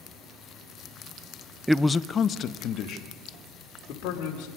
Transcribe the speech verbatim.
It was a constant condition. The permanence